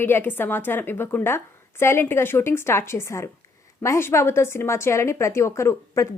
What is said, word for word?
మీడియాకి సమాచారం ఇవ్వకుండా సైలెంట్ గా షూటింగ్ స్టార్ట్ చేశారు. మహేష్ బాబుతో సినిమా చేయాలని ప్రతి ఒక్కరూ ప్రతి